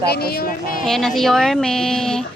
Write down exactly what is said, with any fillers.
Ayan na si Yorme.